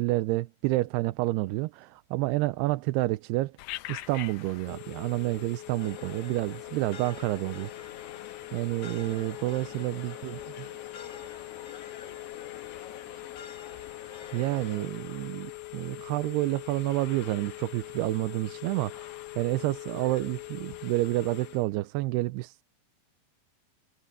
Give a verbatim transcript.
illerde birer tane falan oluyor. Ama en ana tedarikçiler İstanbul'da oluyor abi. Yani ana merkez İstanbul'da oluyor. Biraz biraz da Ankara'da oluyor. Yani e, dolayısıyla biz yani e, kargo ile falan alabiliyoruz. Hani biz çok yüklü almadığımız için ama yani esas ala, yük- böyle biraz adetli alacaksan gelip biz